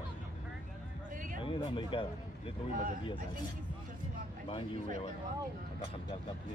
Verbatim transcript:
Ayun lang, may ka. Dito uwi magabiyas. Bangi uwi wala. Matakal-kalkap ni.